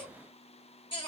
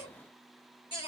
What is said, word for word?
(no speech)